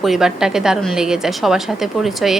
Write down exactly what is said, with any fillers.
পরিবারটাকে দারুণ লেগে যায়। সবার সাথে পরিচয়ে